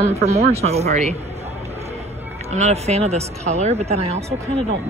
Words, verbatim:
For more snuggle party. I'm not a fan of this color, but then I also kind of don't